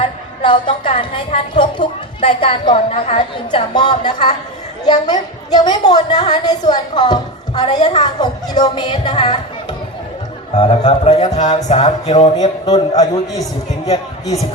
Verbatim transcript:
เราต้องการให้ท่านครบทุกรายการก่อนนะคะถึงจะมอบนะคะยังไม่ยังไม่หมดนะคะในส่วนของระยะทางหกกิโลเมตรนะคะเอาละครับระยะทางสามกิโลเมตรรุ่นอายุยี่สิบถึงยี่สิบ